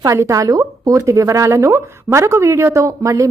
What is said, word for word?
ఫలితాలు పూర్తి వివరాలను మరొక వీడియోతో మళ్ళీ